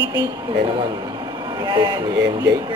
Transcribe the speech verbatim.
Take two. Ayan naman, ang post ni M J.